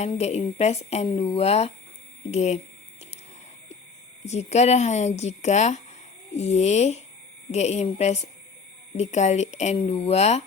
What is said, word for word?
G impress N dua G. Jika dan hanya jika Y G impress dikali N dua